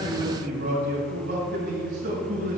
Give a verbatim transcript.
with me, bro. The approval of the league is the approval